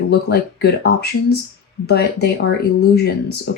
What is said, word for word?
look like good options, but they are illusions. Okay?